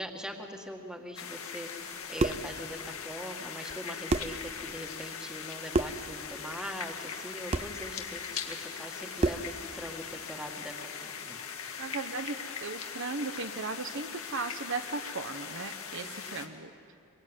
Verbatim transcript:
Já, já aconteceu alguma vez de você é, fazer dessa forma, mas ter uma receita que de repente não levasse o tomate, assim, ou todas as receitas que você faz sempre levam esse frango temperado dessa forma? Na verdade, o frango temperado eu sempre faço dessa forma, né? Esse frango.